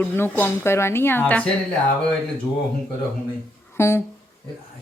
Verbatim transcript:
નું કામ કરવા નહીં આવતા એટલે આવે એટલે જુઓ હું કરે હું નહીં હું